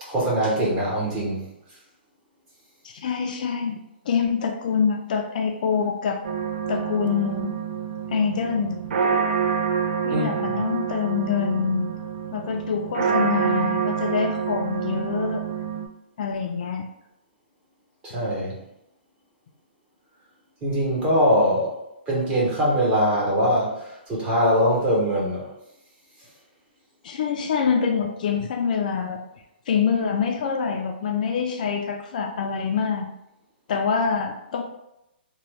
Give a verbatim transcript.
โฆษณาเก่งนะเอาจริงใช่ใช่เกมตระกูลแบบ .io กับตระกูล Idle ที่แบบมันต้องเติมเงินแล้วก็ดูโฆษณาก็จะได้ของเยอะอะไรเงี้ยใช่จริงๆก็เป็นเกมขั้นเวลาแต่ว่าสุดท้ายเราก็ต้องเติมเงินอะใช่ใช่มันเป็นหมดเกมขั้นเวลาฝีมือไม่เท่าไหร่หรอกมันไม่ได้ใช้ทักษะอะไรมากแต่ว่าต้อง